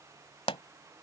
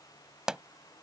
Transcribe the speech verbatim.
(no speech)